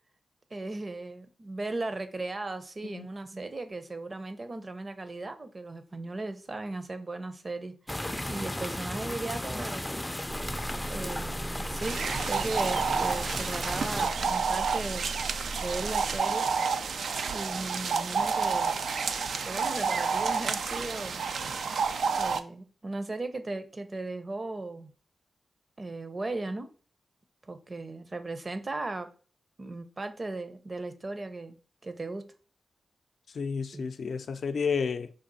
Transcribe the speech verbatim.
eh, verla recreada así en una serie que seguramente con tremenda calidad, porque los españoles saben hacer buenas series. Y el personaje de Viriato, eh, sí, sé que, que se trataba en parte de, de ver la serie y me imagino que, que bueno, que para ti ha sido eh, una serie que te, que te dejó eh, huella, ¿no? Porque representa mm, parte de, de la historia que, que te gusta. Sí, sí, sí, esa serie.